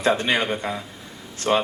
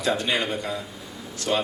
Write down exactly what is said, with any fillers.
ಅದನ್ನೇ ಹೇಳ್ಬೇಕಾ? ಸೊ